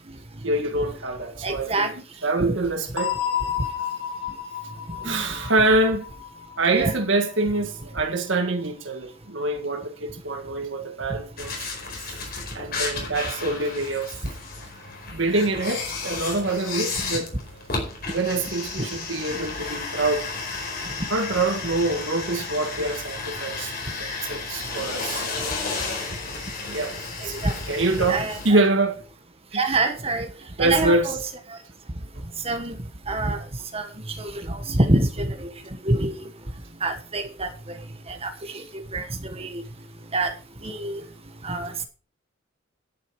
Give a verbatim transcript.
Here you don't have that. So I think Exactly. travel with respect. And I guess the best thing is understanding each other, knowing what the kids want, knowing what the parents want, and then that's the only way of building it ahead. A lot of other ways, but even as kids, we should be able to be proud. Not proud, no, notice what they are sacrificed in that sense for us. Yeah. Can Exactly. you talk? And Yeah. yeah, sorry. And I That's hope nuts. also some uh, some children also in this generation really uh, think that way and appreciate their parents the way that we uh,